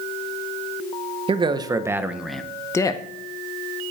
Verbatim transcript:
Here goes for a battering ram. Dip.